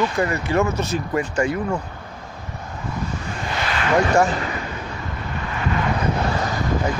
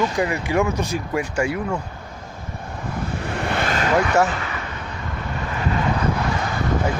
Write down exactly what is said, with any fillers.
En el kilómetro cincuenta y uno. Ahí está. Ahí está.